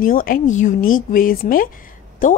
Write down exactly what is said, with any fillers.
New and unique veg में। तो